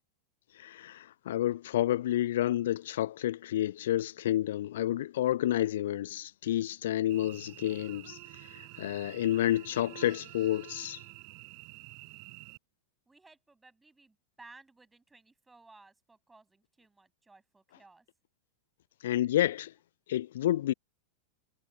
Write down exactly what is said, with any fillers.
I would probably run the chocolate creatures kingdom. I would organize events, teach the animals games, uh, invent chocolate sports. We had probably be banned within twenty-four hours for causing too much joyful chaos. And yet, it would be